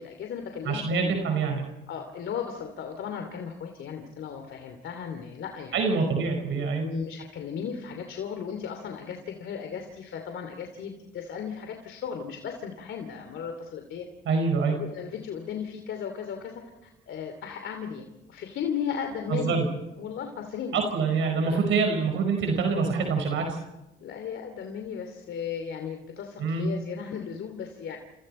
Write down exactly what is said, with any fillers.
الأجازة اللي باكلمهم عشان هي تفهم يعني. آه، اللي هو بسلط وطبعًا أنا باكلم أخواتي يعني، بس أنا فهّمتها إن لأ يعني أيوه طبيعي، طبيعي أيوه. مش هتكلميني في حاجات شغل وأنتِ أصلًا أجازتِك غير أجازتي، فطبعًا أجازتي أنتِ بتسألني في حاجات في الشغل مش بس امتحان، ده مرّة اتصلت بيّا أيوه، أيوه. بتقول لي: "أنا الفيديو قدّامي فيه كذا وكذا وكذا آآ أح أعمل إيه؟" في حين إن هي أقدم منّي بتهزري! والله العظيم أصلًا يعني، ده المفروض هي المفروض أنتِ اللي تاخدي نصيحتها مش العكس. لأ هي أقدم منّي بس يعني بتثق إمم. فيّا زيادة عن اللزوم، بس يعني